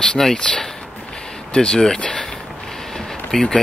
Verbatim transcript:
night's dessert for you guys.